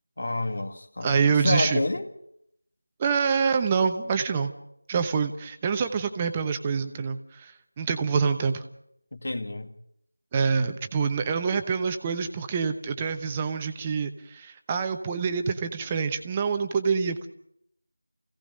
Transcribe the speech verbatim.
Ai, nossa, Aí caramba. eu Você ama desisti. ele? É, não, acho que não. Já foi. Eu não sou a pessoa que me arrependo das coisas, entendeu? Não tem como voltar no tempo. Entendi. É, tipo, eu não me arrependo das coisas porque eu tenho a visão de que, ah, eu poderia ter feito diferente. Não, eu não poderia.